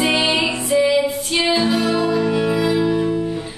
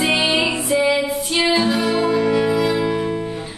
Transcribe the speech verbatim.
thinks it's you.